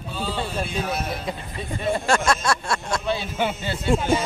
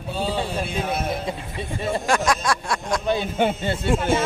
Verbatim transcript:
Painom niya si